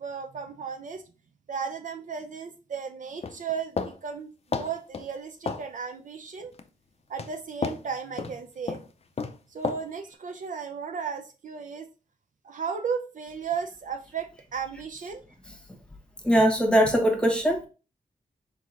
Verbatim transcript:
uh, from honest rather than presence. Their nature becomes both realistic and ambition at the same time, I can say. So, next question I want to ask you is, how do failures affect ambition? Yeah, so that's a good question.